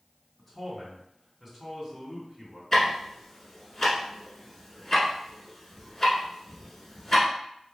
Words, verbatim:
A tall man, as tall as the loop he was.